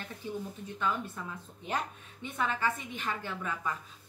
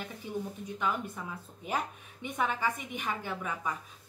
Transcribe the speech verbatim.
kecil umur tujuh tahun bisa masuk ya. Ini Sarah kasih di harga berapa?